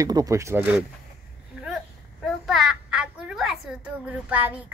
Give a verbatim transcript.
Que grupo extra grande? Grupo A, grupo A, grupo A, grupo A,